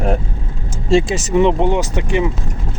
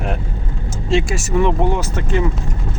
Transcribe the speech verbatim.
якесь воно було з таким